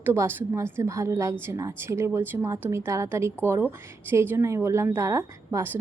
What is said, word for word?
তো বাসন মাজতে ভালো লাগছে না। ছেলে বলছে মা তুমি তাড়াতাড়ি করো, সেই জন্য আমি বললাম দাঁড়া বাসন